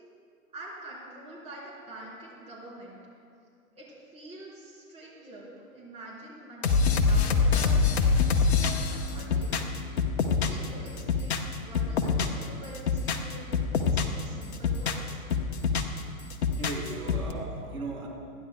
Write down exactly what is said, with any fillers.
are controlled by the bank and government. It feels stranger to imagine money without fear or limits. Still, it feels vulnerable when it's handled with responsible oversight. Hey, so uh, you know,